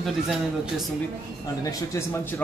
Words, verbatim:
Design అనేది వచ్చేస్తుంది. And next వచ్చేసి మంచి